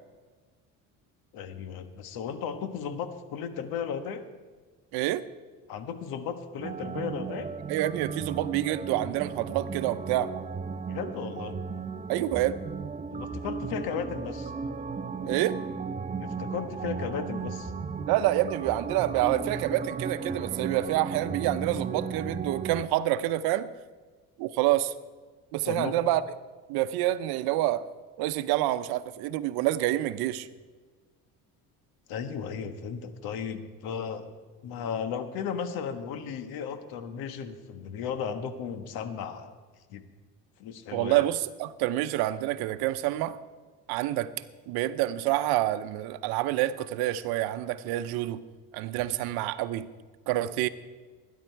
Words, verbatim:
ايوه، بس هو انتوا عندكم ضباط في كليه التربيه والرياضيه؟ ايه؟ عندكم ضباط في كليه التربيه والرياضيه؟ ايوه يا ابني، في ضباط بيجي يدوا عندنا محاضرات كده وبتاع. بجد والله؟ ايوه يا ابني. انا افتكرت فيها كباتن بس. ايه؟ افتكرت فيها كباتن بس. لا لا يا ابني، بيبقى عندنا بيبقى فيها كباتن كده كده، بس بيبقى فيها احيانا بيجي عندنا ضباط كده بيدوا كام محاضره كده، فاهم؟ وخلاص. بس طب احنا عندنا ما بقى بيبقى في يا ابني اللي هو رئيس الجامعه ومش عارف ايه، دول بيبقوا ناس جايين من الجيش. ايوه ايوه فهمتك. طيب آه، ما لو كده مثلا قول لي ايه اكتر ميجر في الرياضه عندكم مسمع يجيب فلوس حلوه والله يعني؟ بص، اكتر ميجر عندنا كده كده مسمع. عندك بيبدأ بصراحة من الألعاب اللي هي القتالية شوية، عندك اللي هي الجودو. عندنا مسمع قوي. كاراتيه.